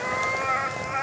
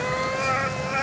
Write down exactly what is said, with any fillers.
(no speech)